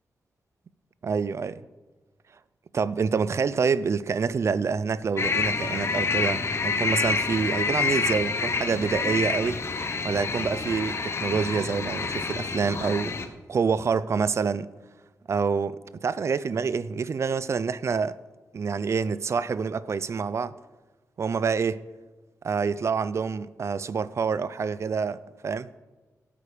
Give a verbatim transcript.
ايوه ايوه. طب انت متخيل طيب الكائنات اللي اللي هناك لو لقينا كائنات او كده، هيكون مثلا في هيكون عاملين ازاي؟ هيكون حاجة بدائية قوي، ولا هيكون بقى في تكنولوجيا زي ما بنشوف في الافلام، او قوة خارقة مثلا؟ او انت عارف انا جاي في دماغي ايه؟ جاي في دماغي مثلا ان احنا يعني ايه نتصاحب ونبقى كويسين مع بعض، وهم بقى ايه، آه يطلعوا عندهم آه سوبر باور او حاجة كده، فاهم؟